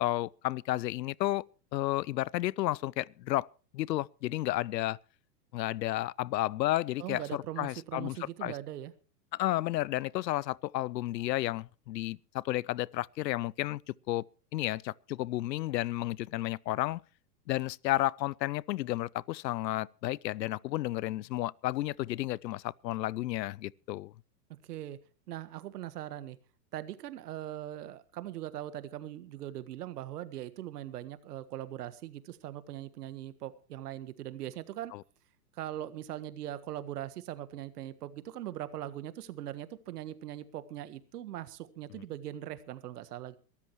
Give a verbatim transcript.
atau kamikaze ini tuh, eee, ibaratnya dia tuh langsung kayak drop gitu loh. Jadi nggak ada nggak ada aba-aba, jadi Oh, kayak nggak ada surprise, album promosi-promosi gitu surprise. nggak ada ya? Heeh, bener, dan itu salah satu album dia yang di satu dekade terakhir yang mungkin cukup ini ya, cak cukup booming dan mengejutkan banyak orang, dan secara kontennya pun juga menurut aku sangat baik ya, dan aku pun dengerin semua lagunya tuh, jadi nggak cuma satuan lagunya, gitu. Oke. Nah, aku penasaran nih. Tadi kan, eee, kamu juga tahu tadi kamu juga udah bilang bahwa dia itu lumayan banyak, eee, kolaborasi gitu sama penyanyi-penyanyi pop yang lain gitu dan biasanya tuh kan Oh, kalau misalnya dia kolaborasi sama penyanyi-penyanyi pop gitu kan beberapa lagunya tuh sebenarnya tuh penyanyi-penyanyi popnya itu masuknya tuh mhm. di bagian ref kan kalau nggak salah.